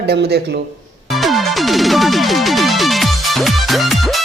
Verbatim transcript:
Demo देख लो।